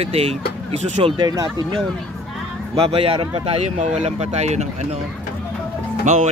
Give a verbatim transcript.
iso-shoulder natin yun. Babayaran pa tayo, mawalan pa tayo ng ano, mawalan